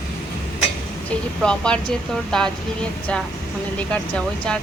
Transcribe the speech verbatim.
সেই যে প্রপার যে তোর দার্জিলিংয়ের চা মানে লেকার চা, ওই চা